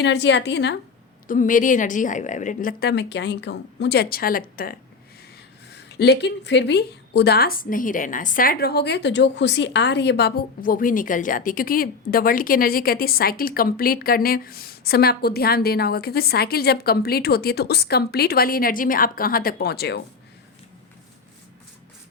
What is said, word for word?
Energy आती है ना तो मेरी एनर्जी हाई वाइब्रेट लगता है, मैं क्या ही कहूँ, मुझे अच्छा लगता है। लेकिन फिर भी उदास नहीं रहना है। सैड रहोगे तो जो खुशी आ रही है बाबू वो भी निकल जाती है, क्योंकि द वर्ल्ड की एनर्जी कहती है साइकिल कंप्लीट करने समय आपको ध्यान देना होगा, क्योंकि साइकिल जब कंप्लीट होती है तो उस कंप्लीट वाली एनर्जी में आप कहाँ तक पहुँचे हो।